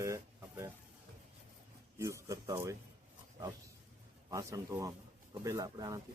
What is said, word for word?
આપણે યુઝ કરતા હોય વાસણ ધોવામાં તબેલા આપણે આનાથી